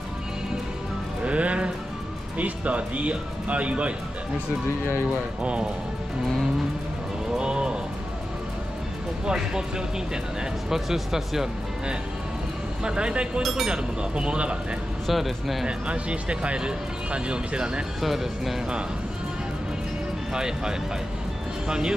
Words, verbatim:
えー、ミスター ディーアイワイ だって。ミスター ディーアイワイ。うん。おお。ここはスポーツ用品店だね。スポーツスタジオン。ね。まあ大体こういうところにあるものは本物だからね。そうですね。ね、安心して買える感じのお店だね。そうですね。うん。はいはいはい。あ、ニュー